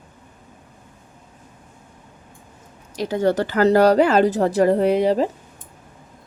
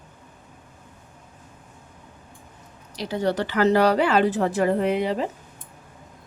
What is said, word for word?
এটা যত ঠান্ডা হবে আরও ঝরঝরে হয়ে যাবে।